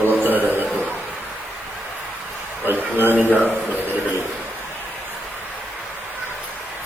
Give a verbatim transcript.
പ്രവർത്തന രംഗത്ത് വൈജ്ഞാനിക മേഖലകളിൽ